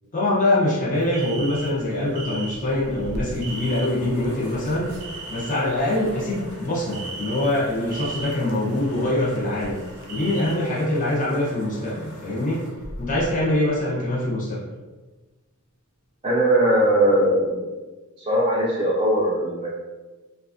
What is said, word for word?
طبعًا بقى مش هابالغ وأقول مثلًا زي ألبرت أينشتاين أو الناس الكبيرة أوي دي نيوتن مثلًا، بس على الأقل أسيب بصمة، اللي هو إن الشخص ده كان موجود وغيّر في العالم، دي من أهم الحاجات اللي عايز أعملها في المستقبل، فاهمني؟ أنت عايز تعمل إيه مثلًا كمان في المستقبل؟ أنا بصراحة نفسي أطوّر ال